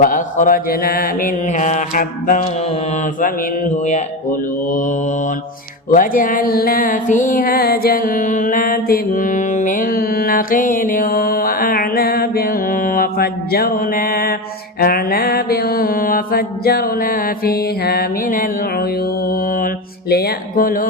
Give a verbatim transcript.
فأخرجنا منها حبا فمنه يأكلون وجعلنا فيها جنات من نخيل وأعناب وفجرنا أعناب وفجرنا فيها من العيون ليأكلوا